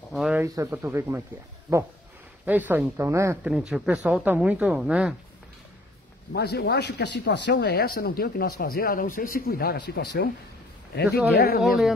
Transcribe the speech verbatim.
Olha isso aí pra tu ver como é que é. Bom, é isso aí então, né, Tenente? O pessoal tá muito, né? Mas eu acho que a situação é essa, não tem o que nós fazer, a não ser se cuidar. A situação é de guerra mesmo.